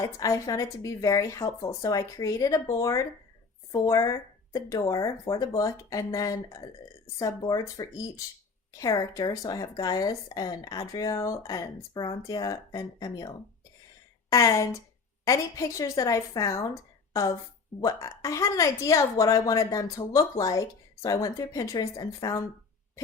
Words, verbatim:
I found it to be very helpful. So I created a board for the door, for the book, and then uh, subboards for each character. So I have Gaius and Adriel and Sperantia and Emil. And any pictures that I found of what I had an idea of what I wanted them to look like. So I went through Pinterest and found